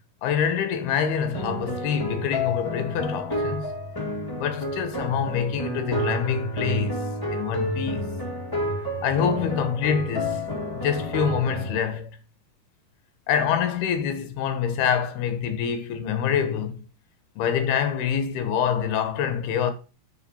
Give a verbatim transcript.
I already imagine us half asleep bickering over breakfast options, but still somehow making it to the climbing place in one piece. I hope we complete this. Just few moments left. And honestly, these small mishaps make the day feel memorable. By the time we reach the wall, the laughter and chaos